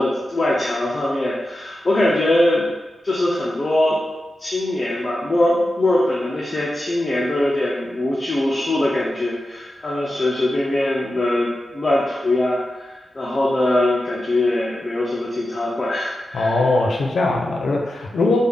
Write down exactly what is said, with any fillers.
外墙上面，我感觉就是很多青年吧，墨墨尔本的那些青年都有点无拘无束的感觉，他们随随便便的乱涂鸦，然后呢，感觉也没有什么警察管。哦，是这样的。如如果